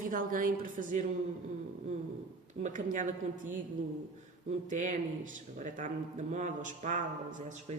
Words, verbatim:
de alguém para fazer um, um, uma caminhada contigo, um, um ténis, agora está na moda, os paddles, essas coisas.